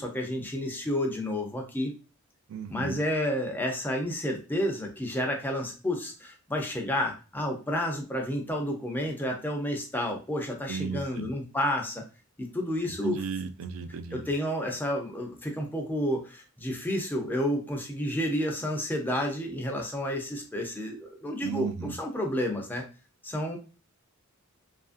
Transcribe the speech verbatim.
só que a gente iniciou de novo aqui, uhum. mas é essa incerteza que gera aquela, putz, vai chegar, ah, o prazo para vir tal documento é até o mês tal, poxa, tá chegando, não passa, e tudo isso, entendi, entendi, entendi. eu tenho essa, fica um pouco difícil eu conseguir gerir essa ansiedade em relação a esses, esses não digo, uhum. não são problemas, né, são